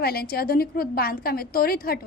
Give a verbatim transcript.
वाल्यांची अधिकृत बांधकामे त्वरित हटवा.